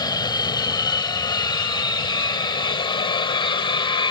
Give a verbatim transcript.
(no speech)